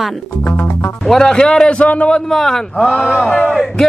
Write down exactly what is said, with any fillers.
ورا خيار سو نود ماهن